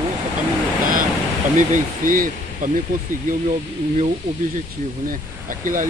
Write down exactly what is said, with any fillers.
Força para me lutar, para me vencer, para me conseguir o meu, o meu objetivo, né? Aquilo ali